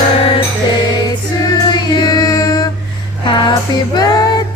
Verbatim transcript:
birthday to you. Happy birthday.